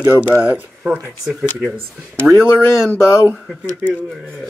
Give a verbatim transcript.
Go back. Right, so videos. Reel her in, Bo. Reel her in.